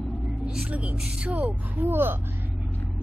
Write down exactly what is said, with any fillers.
It's looking so cool.